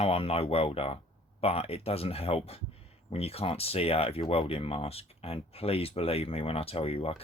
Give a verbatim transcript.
I'm no welder, but it doesn't help when you can't see out of your welding mask. And please believe me when I tell you, I